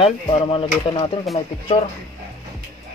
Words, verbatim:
Para malapitan natin kung may picture.